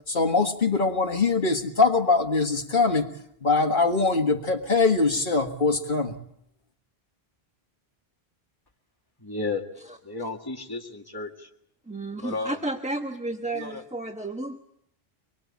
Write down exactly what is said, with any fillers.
So most people don't want to hear this and talk about this. It's coming, but I, I want you to prepare yourself for what's coming. Yeah, they don't teach this in church. Mm-hmm. But, uh, I thought that was reserved for the Luke